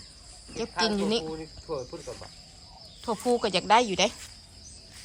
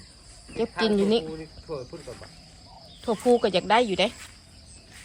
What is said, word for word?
เก็บกินอยู่นี่ถั่วพูก็อยากได้อยู่เด้